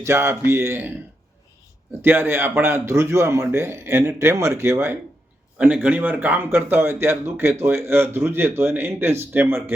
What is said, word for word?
ચા પીએ ત્યારે આપણા ધ્રુજવા માંડે, એને ટ્રેમર કહેવાય. અને ઘણીવાર કામ કરતા હોય ત્યારે દુખે તો ધ્રુજે તો એને ઇન્ટેન્સ ટ્રેમર કહેવાય.